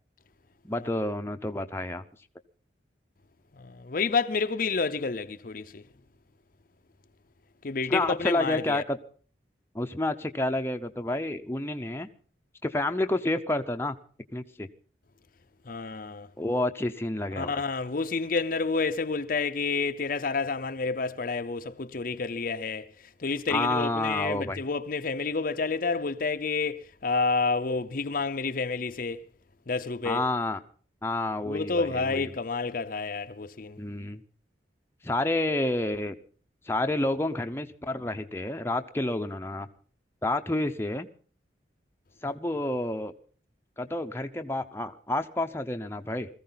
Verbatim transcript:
बात तो तो बताया उस पे। वही बात मेरे को भी इलॉजिकल लगी थोड़ी सी, कि बेटे उसमें को अच्छा अपने लगे मार क्या दिया। कर, उसमें अच्छे क्या लगेगा तो भाई उन्होंने उसके फैमिली को सेव करता ना टेक्निक से, हाँ वो अच्छी सीन लगे हाँ, भाई। हाँ वो सीन के अंदर वो ऐसे बोलता है कि तेरा सारा सामान मेरे पास पड़ा है, वो सब कुछ चोरी कर लिया है। तो इस तरीके से वो हाँ अपने ओ बच्चे, भाई। वो अपने फैमिली को बचा लेता है और बोलता है कि आ, वो भीख मांग मेरी फैमिली से दस रुपए। हाँ हाँ वो वही तो वही भाई वही। कमाल का था यार वो सीन। हम्म, सारे सारे लोगों घर में पड़ रहे थे रात के लोग ना, रात हुई से सब का तो घर के बा आ, आस पास आते हैं ना भाई।